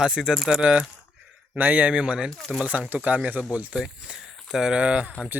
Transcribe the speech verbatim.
हा सीझन तर नाही आहे मी म्हणेन, तुम्हाला सांगतो का मी असं बोलतो आहे. तर आमची